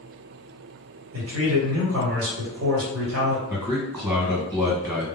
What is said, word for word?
They treated newcomers with coarse brutality. A great cloud of blood died